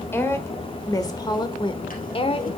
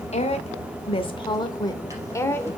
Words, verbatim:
Eric, Miss Paula Quinn. Eric,